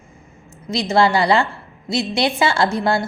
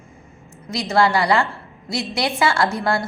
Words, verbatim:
विद्वानाला विज्ञेचा अभिमान